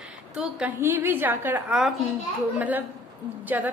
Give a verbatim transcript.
तो कहीं भी जाकर आप मतलब ज्यादा